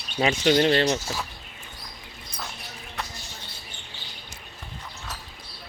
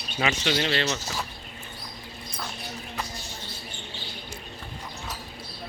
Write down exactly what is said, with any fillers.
నడుస్తుంది వేయమొస్తాం.